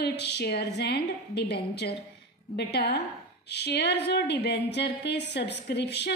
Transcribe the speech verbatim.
its shares and debenture. बेटा shares और debenture के सब्सक्रिप्शन